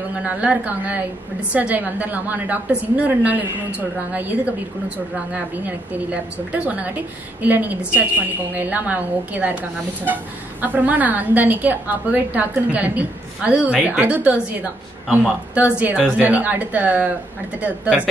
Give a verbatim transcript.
இவங்க நல்லா இருக்காங்க, இப்போ டிஸ்சார்ஜ் ஆகி வந்துடலாமா, ஆனால் டாக்டர்ஸ் இன்னும் ரெண்டு நாள் இருக்கணும்னு சொல்கிறாங்க, எதுக்கு அப்படி இருக்கணும்னு சொல்கிறாங்க அப்படின்னு எனக்கு தெரியல அப்படின்னு சொல்லிட்டு சொன்னங்காட்டி இல்லை நீங்கள் டிஸ்சார்ஜ் பண்ணிக்கோங்க எல்லாம் அவங்க ஓகே தான் இருக்காங்க அப்படின்னு சொன்னாங்க. அப்புறமா நான் அந்த அன்னைக்கு அப்பவே டக்குன்னு கிளம்பி அது அது தேர்ஸ்டே தான், ஆமா தேர்ஸ்டே தான் அடுத்த அடுத்த